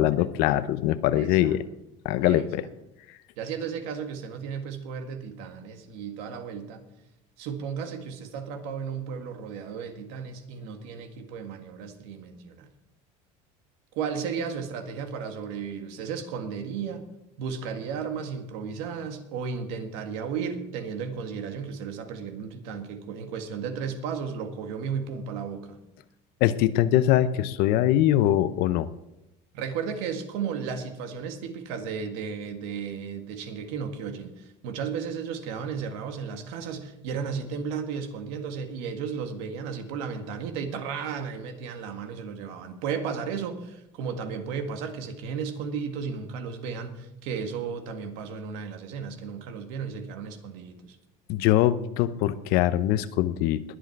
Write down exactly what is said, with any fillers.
Hablando claros, me parece bien. Hágale, pues. Exacto. Ya siendo ese caso que usted no tiene pues poder de titanes y toda la vuelta, supóngase que usted está atrapado en un pueblo rodeado de titanes y no tiene equipo de maniobras tridimensional. ¿Cuál sería su estrategia para sobrevivir? ¿Usted se escondería, buscaría armas improvisadas o intentaría huir teniendo en consideración que usted lo está persiguiendo un titán que en cuestión de tres pasos lo cogió mismo y pum para la boca? ¿El titán ya sabe que estoy ahí o, o no? Recuerde que es como las situaciones típicas de, de, de, de Shingeki no Kyojin. Muchas veces ellos quedaban encerrados en las casas y eran así temblando y escondiéndose y ellos los veían así por la ventanita y ¡tarán! Ahí metían la mano y se los llevaban. Puede pasar eso, como también puede pasar que se queden escondiditos y nunca los vean, que eso también pasó en una de las escenas, que nunca los vieron y se quedaron escondiditos. Yo opto por quedarme escondido.